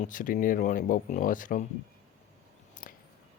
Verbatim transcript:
શ્રી નિર્વાણી બાપુનો આશ્રમ